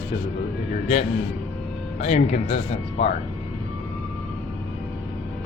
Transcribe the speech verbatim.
because you're getting inconsistent spark.